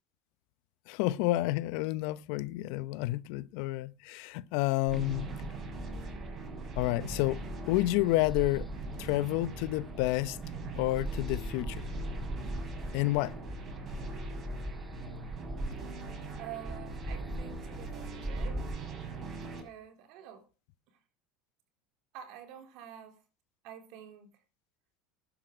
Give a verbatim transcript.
Why? I will not forget about it, but alright. Um, alright, so would you rather travel to the past or to the future? And why? Um, I think to the future because I don't know. I, I don't have. I think